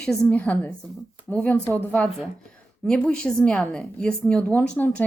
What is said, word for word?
się zmiany. Mówiąc o odwadze, nie bój się zmiany. Jest nieodłączną częścią